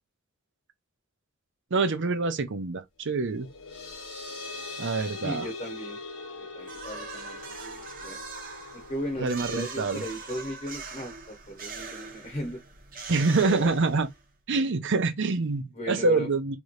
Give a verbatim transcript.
No, yo prefiero la segunda. Sí, la Sí, verdad. yo también. Yo también toda la semana. Sí, bueno. Aunque bueno, Sale más después de por rentable. ahí dos millones, no, hasta dos millones me vendo. Bueno, Hasta por bro, dos mil.